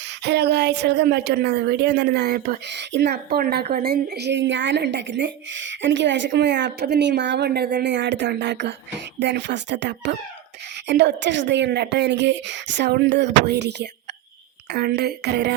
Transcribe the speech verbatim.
Hello guys, welcome back to another video. എന്നാണ് ഞാനിപ്പോൾ ഇന്ന് അപ്പം ഉണ്ടാക്കുവാണ്. ശരി, ഞാനുണ്ടാക്കുന്നത് എനിക്ക് വിശക്കുമ്പോൾ ഞാൻ അപ്പത്തിന് ഈ മാവ് ഉണ്ടായിരുന്നാണ് ഞാൻ അടുത്ത് ഉണ്ടാക്കുക. ഇതാണ് ഫസ്റ്റത്തെ അപ്പം. എൻ്റെ ഒച്ച ശ്രദ്ധിക്കുന്നുണ്ട് കേട്ടോ, എനിക്ക് സൗണ്ട് പോയിരിക്കുക. അതുകൊണ്ട് കറിയാ